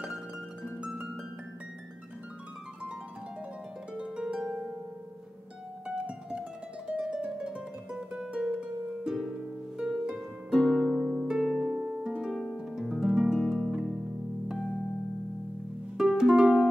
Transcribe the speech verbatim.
(no speech)